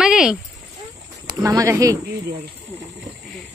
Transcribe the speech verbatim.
मागे मामा गाही